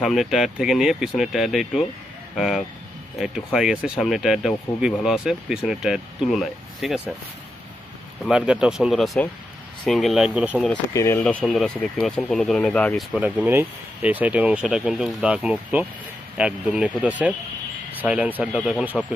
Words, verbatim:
সামনের টায়ার থেকে নিয়ে পিছনের টায়ারটা একটু একটু ক্ষয় গেছে, সামনের টায়ারটাও খুবই ভালো আছে পিছনের টায়ার তুলনায়, ঠিক আছে। মার্গারটাও সুন্দর আছে, সিঙ্গেল লাইটগুলো সুন্দর আছে, ক্যারিয়ালটাও সুন্দর আছে, দেখতে পাচ্ছেন কোনো ধরনের দাগ স্পট একদমই নেই। এই সাইডের অংশটা কিন্তু দাগ মুক্ত, একদম নিখুঁত আছে। সাইলেন্সারটাও তো এখানে সব